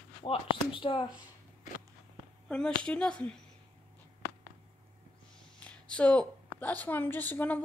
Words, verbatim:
watch some stuff, pretty much do nothing. So that's why I'm just gonna